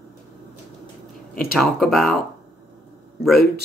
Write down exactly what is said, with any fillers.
and talk about road